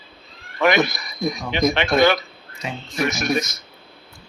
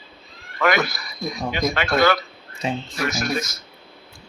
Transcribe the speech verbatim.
Alright. Okay. Yes, thanks a lot. Thanks. Thanks.